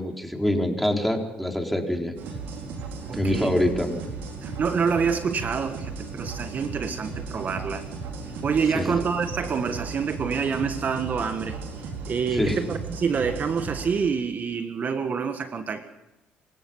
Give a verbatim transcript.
Muchísimo. Uy, me encanta la salsa de piña. Es mi favorita. No, no lo había escuchado, fíjate, pero estaría interesante probarla. Oye, ya sí, con sí. toda esta conversación de comida ya me está dando hambre. Eh, sí. ¿Qué te parece si la dejamos así y, y luego volvemos a contactar?